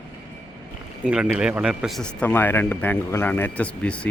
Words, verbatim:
ഇംഗ്ലണ്ടിലെ വളരെ പ്രശസ്തമായ രണ്ട് ബാങ്കുകളാണ് എച്ച് എസ് ബി സി